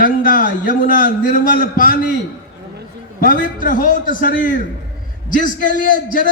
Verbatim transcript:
गंगा यमुना निर्मल पानी, पवित्र होत शरीर, जिसके लिए जन्म